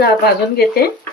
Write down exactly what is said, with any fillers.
भाजून घेते.